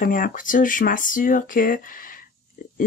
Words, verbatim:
première couture, je m'assure que